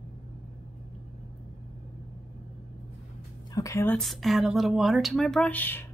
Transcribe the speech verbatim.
Okay, let's add a little water to my brush.